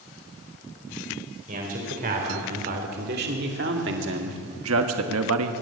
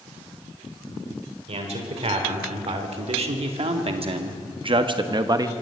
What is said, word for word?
He answered the cabman, and by the condition he found things in, judged that nobody